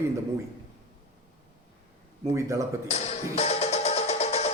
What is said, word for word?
இந்த movie movie தளபதி.